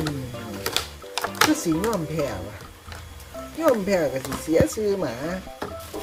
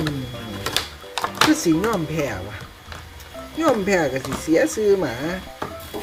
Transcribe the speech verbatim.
ก็สีย่อมแพ้วะย่อมแพ้ก็สิเสียซื้อหมา